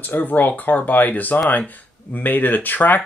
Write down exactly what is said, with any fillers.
its overall car body design made it attractive